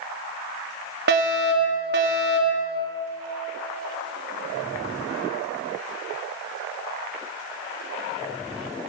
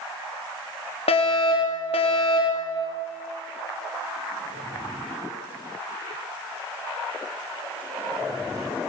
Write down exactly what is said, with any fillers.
(no speech)